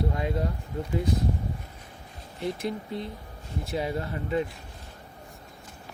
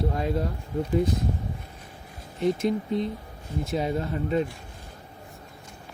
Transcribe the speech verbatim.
तो आएगा rupees eighteen P, नीचे आएगा हंड्रेड।